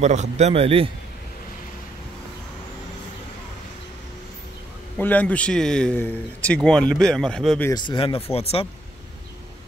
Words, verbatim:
برا خدام عليه، واللي عنده شي تيغوان للبيع مرحبا به يرسلها لنا في واتساب.